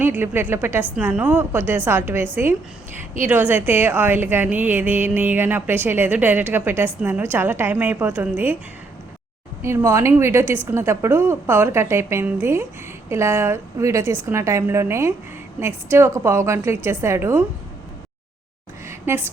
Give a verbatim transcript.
ఇడ్లీ ప్లేట్లో పెట్టేస్తున్నాను కొద్దిగా సాల్ట్ వేసి. ఈరోజైతే ఆయిల్ కానీ ఏది నెయ్యి కానీ అప్లై చేయలేదు, డైరెక్ట్గా పెట్టేస్తున్నాను. చాలా టైం అయిపోతుంది. నేను మార్నింగ్ వీడియో తీసుకున్నప్పుడు పవర్ కట్ అయిపోయింది. ఇలా వీడియో తీసుకున్న టైంలోనే నెక్స్ట్ ఒక పావు గంటలో ఇచ్చేసాడు. నెక్స్ట్